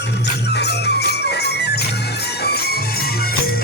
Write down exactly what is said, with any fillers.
(no speech)